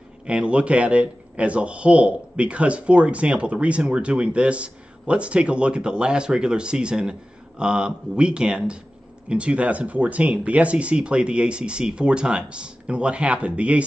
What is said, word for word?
and look at it as a whole. Because, for example, the reason we're doing this, let's take a look at the last regular season uh, weekend in two thousand fourteen. The S E C played the A C C four times. And what happened? The A